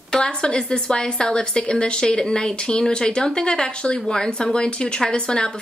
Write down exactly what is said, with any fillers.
The last one is this Y S L lipstick in the shade nineteen, which I don't think I've actually worn, so I'm going to try this one out before